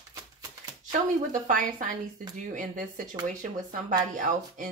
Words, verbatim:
Show me what the fire sign needs to do in this situation with somebody else in